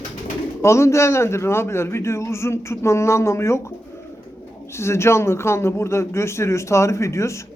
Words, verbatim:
Alın değerlendirin abiler. Videoyu uzun tutmanın anlamı yok. Size canlı kanlı burada gösteriyoruz, tarif ediyoruz.